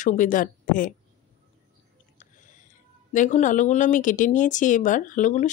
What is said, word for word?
সুবিধার্থে। দেখুন আলুগুলো আমি কেটে নিয়েছি। এবার আলুগুলো